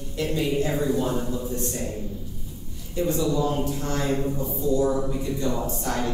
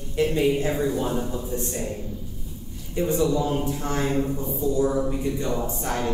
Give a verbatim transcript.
it made everyone look the same. It was a long time before we could go outside